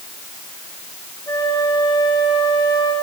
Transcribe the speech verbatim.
(no speech)